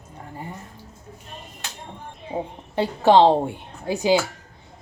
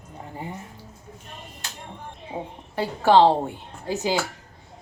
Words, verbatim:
Wala na. Oh, ay kaw eh. Ay si